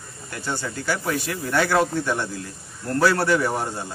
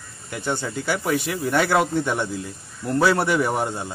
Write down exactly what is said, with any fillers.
त्याच्यासाठी काय पैसे विनायक राऊतनी त्याला दिले, मुंबईमध्ये व्यवहार झाला.